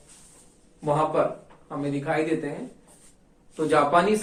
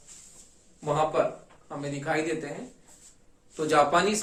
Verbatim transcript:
वहां पर हमें दिखाई देते हैं। तो जापानी